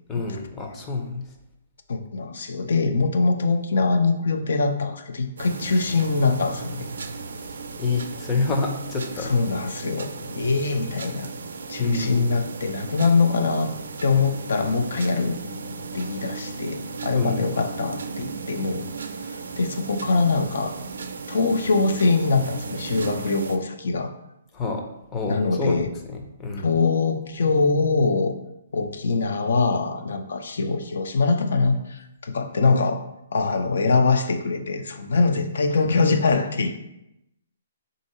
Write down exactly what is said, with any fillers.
うん。あ、そうなんです。そうなんですよ。で、もともと沖縄に行く予定だったんですけど、一回中止になったんですよね。え、それはちょっと。そうなんですよ。ええー、みたいな。中止になってなくなるのかなって思ったら、もう一回やるって言い出して、あ、よかったよかったって言っても、で、そこからなんか、投票制になったんですね、修学旅行先が。はあ、なので、そうなんですね。うん、東京、沖縄、なんか広、広島だったかなとかってなんか、あの、選ばしてくれて、そんなの絶対東京じゃんっていう。